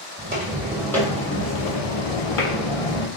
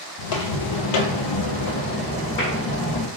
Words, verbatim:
(no speech)